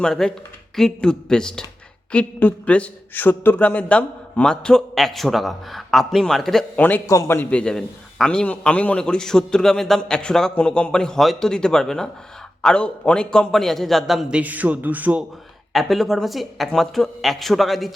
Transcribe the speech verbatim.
Market kid toothpaste kid toothpaste সত্তর গ্রামের দাম মাত্র একশো টাকা। আপনি মার্কেটে অনেক কোম্পানি পেয়ে যাবেন, আমি আমি মনে করি সত্তর গ্রামের দাম একশো টাকা কোনো কোম্পানি হয়তো দিতে পারবে না, আরও অনেক কোম্পানি আছে যার দাম দেড়শো দুশো। অ্যাপেলো ফার্মেসি একমাত্র একশো টাকায় দিচ্ছে।